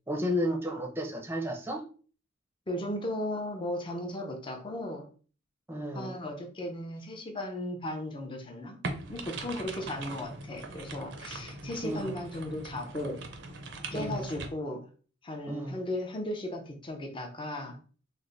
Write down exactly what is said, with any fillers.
어제는 좀 어땠어? 잘 잤어? 요즘도 뭐 잠은 잘 못 자고 한 음, 어저께는 세 시간 반 정도 잤나? 보통 그렇게 자는 것 같아. 그래서 세 시간 반 음, 정도 자고 음, 깨가지고 한 음, 한두, 한두 시간 뒤척이다가